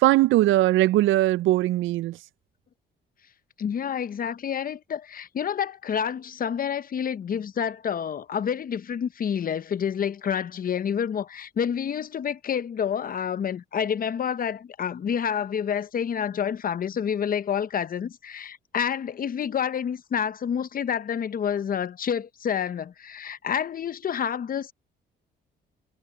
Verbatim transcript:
fun to the regular boring meals. Yeah, exactly. And it, uh, you know, that crunch, somewhere I feel it gives that uh, a very different feel if it is like crunchy and even more. When we used to be kid, no, um, and I remember that uh, we have, we were staying in our joint family, so we were like all cousins. And if we got any snacks, so mostly that time it was uh, chips and and we used to have this